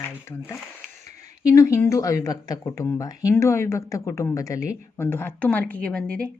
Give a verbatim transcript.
ಆಯಿತು ಅಂತ. ಇನ್ನು ಹಿಂದೂ ಅವಿಭಕ್ತ ಕುಟುಂಬ. ಹಿಂದೂ ಅವಿಭಕ್ತ ಕುಟುಂಬದಲ್ಲಿ ಒಂದು ಹತ್ತು ಮಾರ್ಕಿಗೆ ಬಂದಿದೆ,